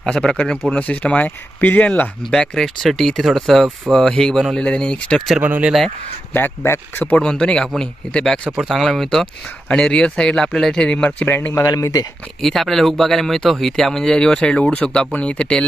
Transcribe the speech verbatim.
अशा प्रकारे पूर्ण सिस्टम आहे। पिलियनला बॅक रेस्टसाठी इथे थोडंसं हे बनवलेलं आहे त्यांनी, एक स्ट्रक्चर बनवलेलं आहे, बॅक बॅक सपोर्ट म्हणतो नाही का आपण, इथे बॅक सपोर्ट चांगला मिळतो। आणि रिअर साईडला आपल्याला इथे रिमार्कची ब्रँडिंग बघायला मिळते। इथे आपल्याला हुक बघायला मिळतो, इथे म्हणजे रिअर साईडला उडू शकतो आपण, इथे टेल